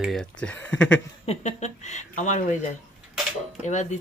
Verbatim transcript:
হয়ে যাচ্ছে আমার হয়ে যায় এবার